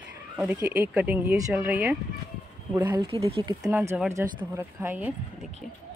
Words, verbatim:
और देखिए एक कटिंग ये चल रही है गुड़हल की, देखिए कितना ज़बरदस्त हो रखा है ये, देखिए